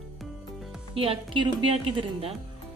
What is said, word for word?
ಈ ಅಕ್ಕಿ ರುಬ್ಬಿ ಹಾಕಿದ್ರಿಂದ